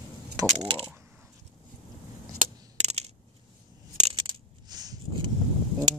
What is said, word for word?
Boa.